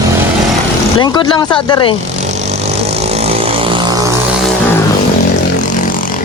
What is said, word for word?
Lingkod lang sa other eh.